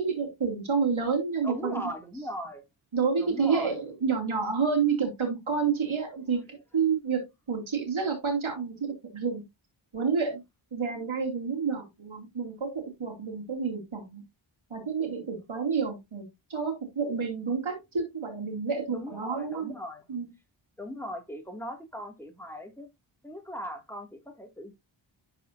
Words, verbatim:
bị độ phủ cho người lớn, nhưng mà đúng còn rồi đúng rồi đối với đúng cái thế rồi. hệ nhỏ nhỏ hơn như kiểu tầm con chị ấy, vì cái việc của chị rất là quan trọng, chị phải dùng huấn luyện rèn ngay từ lúc nhỏ, đừng có phụ thuộc, đừng có gì cả, và thiết bị điện tử quá nhiều phải cho nó phục vụ mình đúng cách chứ không phải là mình lệ thuộc vào nó. Đúng rồi ừ. Đúng rồi, chị cũng nói với con chị hoài đấy chứ. Thứ nhất là con chị có thể tự